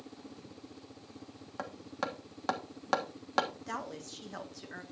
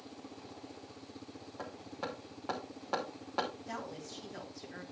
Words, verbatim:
Doubtless she helped to earn